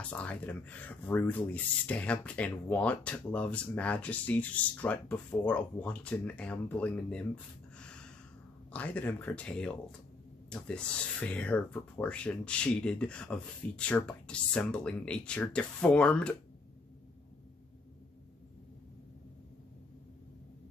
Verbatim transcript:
eye that am rudely stamped, and want love's majesty to strut before a wanton ambling nymph. I that am curtailed of this fair proportion, cheated of feature by dissembling nature, deformed